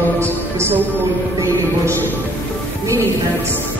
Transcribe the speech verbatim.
the so-called baby worship, meaning that